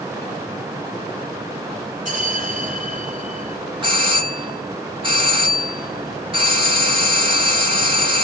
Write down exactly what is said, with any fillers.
(no speech)